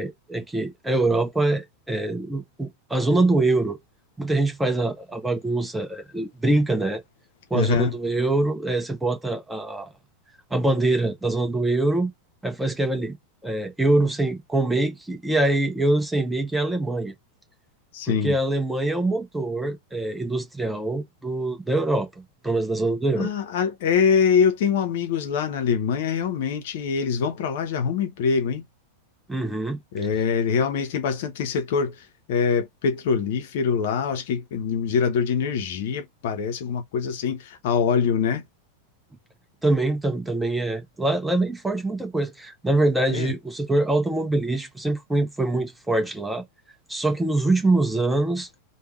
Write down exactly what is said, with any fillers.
é que a Europa é, é a zona do euro. Muita gente faz a, a bagunça, brinca, né? Com a zona Uhum. do euro, é, você bota a, a bandeira da zona do euro, aí faz, escreve ali, é, euro sem, com make, e aí euro sem make é a Alemanha. Porque a Sim. Alemanha é o motor é, industrial do, da Europa, pelo menos da zona do euro. Ah, a- é, eu tenho amigos lá na Alemanha, realmente, eles vão para lá e já arrumam emprego, hein? Uhum. É, realmente tem bastante, tem setor é, petrolífero lá, acho que um gerador de energia, parece alguma coisa assim, a óleo, né? Também, tam, também é. Lá, lá é bem forte muita coisa. Na É, verdade, o setor automobilístico sempre foi, foi muito forte lá. Só que nos últimos anos